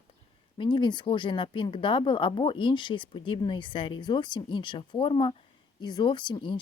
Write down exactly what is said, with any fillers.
Мені він схожий на Pink Double або інший з подібної серії. Зовсім інша форма і зовсім інший